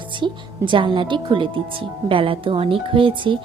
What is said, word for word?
জানলাটি খুলে দিচ্ছি। বেলা তো অনেক হয়েছে।